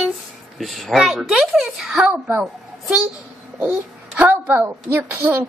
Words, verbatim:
This is Harvard. Uh, this is Hobo. See, Hobo. You can